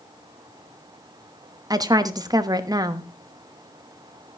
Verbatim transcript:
I try to discover it now.